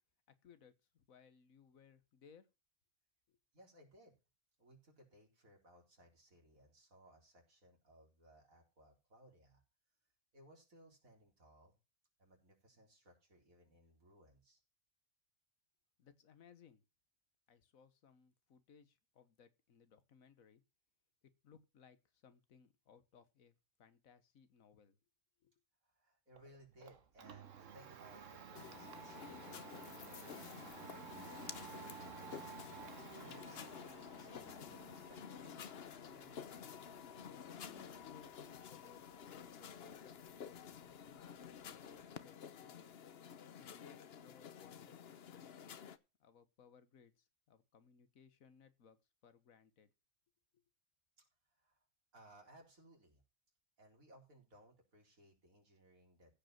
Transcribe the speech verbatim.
aqueducts while you were there? Yes, I did. So we took a day trip outside the city and saw a section of the Aqua Claudia. It was still standing tall, a magnificent structure even in ruins. That's amazing. I saw some footage of that in the documentary. It looked like something out of a fantasy novel. It really did, and to think of the artisans and the skills they had to construct it is incredible. It shaped our water systems, our power grids, our communication networks for granted. Uh, absolutely. And we often don't appreciate the engineering that